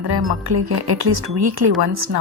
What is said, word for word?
ಅಂದರೆ ಮಕ್ಕಳಿಗೆ at least weekly once ನಾವು